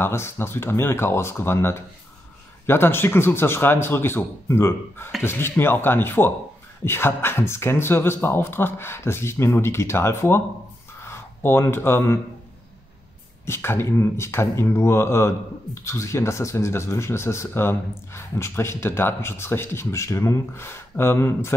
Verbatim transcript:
Jahres nach Südamerika ausgewandert. Ja, dann schicken Sie uns das Schreiben zurück. Ich so, nö, das liegt mir auch gar nicht vor. Ich habe einen Scan-Service beauftragt, das liegt mir nur digital vor. Und ähm, ich kann Ihnen, ich kann Ihnen nur äh, zusichern, dass das, wenn Sie das wünschen, dass das äh, entsprechend der datenschutzrechtlichen Bestimmungen ähm,